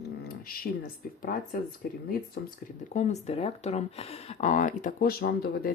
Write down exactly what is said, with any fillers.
щільна співпраця з керівництвом, з керівником, з директором, і також вам доведеться